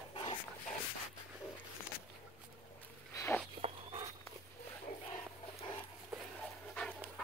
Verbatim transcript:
(no speech)